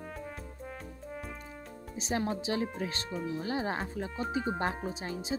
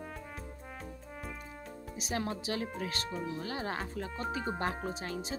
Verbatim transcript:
यसलाई मजाले प्रेस गर्नु होला र आफूलाई कतिको बाक्लो चाहिन्छ